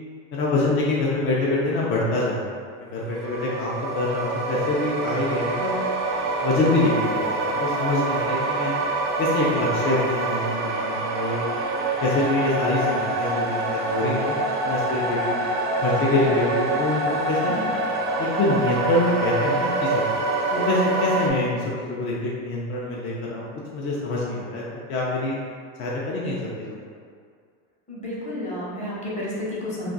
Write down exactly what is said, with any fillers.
मेरा वज़न देखिए घर पे बैठे-बैठे ना बढ़ता जा रहा है। मैं घर बैठे-बैठे काम तो कर रहा हूँ, पैसे भी आ ही रहे हैं और वज़न भी देखिए बढ़ रहा है। तो समझ नहीं आ रहा है कि मैं कैसे एक लक्ष्य अपना पूरा कर पाऊँ और कैसे जो ये सारी समस्या जो मेरे साथ हो रही है फ़िटनेस से रिलेटेड, खर्चे के रिलेटेड, तो वो कैसे ना एक नियंत्रण में कैसे ना चीज़ों को, तो कैसे कैसे मैं इन सब चीज़ों को देखिए एक नियंत्रण में लेकर आऊँ? कुछ मुझे समझ नहीं आ रहा है, तो क्या आप मेरी सहायता करेंगे इन सब चीज़ों में? बिल्कुल अ, मैं आपकी परिस्थिति को समझ